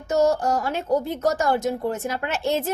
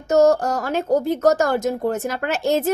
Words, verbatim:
তো অনেক অভিজ্ঞতা অর্জন করেছেন, আপনারা এজে